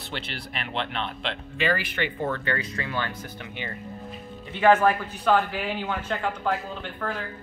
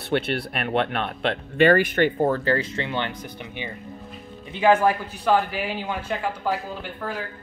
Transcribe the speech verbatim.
switches and whatnot. But very straightforward, very streamlined system here. If you guys like what you saw today and you want to check out the bike a little bit further,